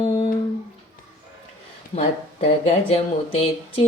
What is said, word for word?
మత్త గజము తెచ్చి